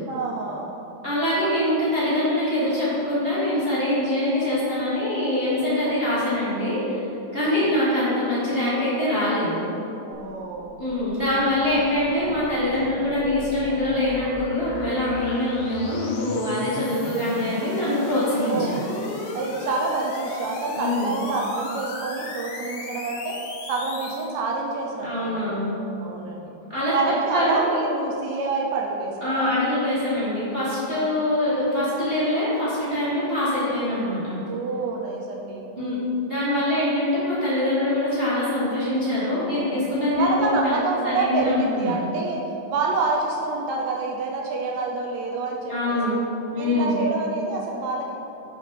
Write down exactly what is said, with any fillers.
ఆహా! అలాగే నేనింకా తల్లిదండ్రులకి ఎదురు చెప్పకుండా నేను సరే ఇంజినీరింగే చేస్తానని ఎంసెట్ అది రాసానండి. కానీ నాకంత మంచి ర్యాంక్ అయితే రాలేదు. ఓహ్! హ్మ్. దానివల్ల ఏంటంటే మా తల్లిదండ్రులు కూడా నీ ఇష్టం ఇందులో లేనట్టుంది. ఒకవేళ అందులోనే ఉందేమో నువ్వు అదే చదువుదువు గాని అని నన్ను ప్రోత్సహించారు. ఇది చాలా మంచి విషయం. అసలు హ్మ్. తల్లిదండ్రులు అర్థం చేసుకొని ప్రోత్సహించడం అంటే సగం విజయం సాధించేసినట్టే. అవునవును. అవునండి. అలా కాబట్టి అలా చెప్పారు. మీరు సీఏ వైపు ఆ! అడుగులేసారా? అడుగులు వేసానండి. ఫస్టు, ఫస్ట్ లెవెలే ఫస్ట్ టైమే పాస్ అయిపోయాననమాట. ఓహ్! నైస్ అండి. హ్మ్. దానివల్ల ఏంటంటే మా తల్లిదండ్రులు కూడా చాలా సంతోషించారు. "మీరు తీసుకున్నది వాళ్ళకా క నమ్మకం కూడా పెరిగిద్ది. సరైందనుకున్నారు." అంటే వాళ్ళు ఆలోచిస్తూ ఉంటారు కదా! ఇదైనా చేయగలదో లేదో అని చెప్పేసి. అవును. మీరిలా హ్మ్. చేయడం అనేది అసలు వాళ్ళకి